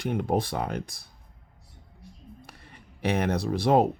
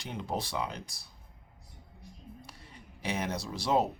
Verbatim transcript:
team to both sides. And as a result,